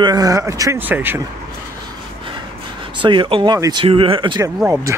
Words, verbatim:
uh, a train station, so you're unlikely to, uh, to get robbed.